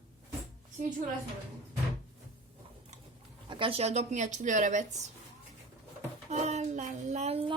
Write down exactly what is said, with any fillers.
Şimdi hiç uğraşmadım. Arkadaşlar doping açılıyor, evet. La la la la.